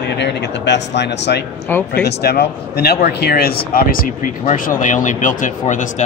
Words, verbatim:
In here to get the best line of sight okay. for this demo. The network here is obviously pre-commercial. They only built it for this demo.